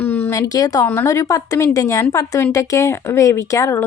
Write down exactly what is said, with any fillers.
എനിക്ക് തോന്നണ ഒരു പത്ത് മിനിറ്റ് ഞാൻ പത്ത് മിനിറ്റൊക്കെ വേവിക്കാറുള്ളൂ